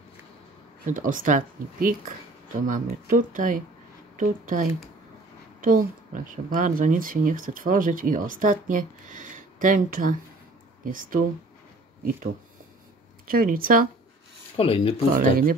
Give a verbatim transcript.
Ostatni pik to mamy tutaj, tutaj, tu, proszę bardzo, nic się nie chce tworzyć i ostatnie, tęcza jest tu i tu. Czyli co? Kolejny pustek. Kolejny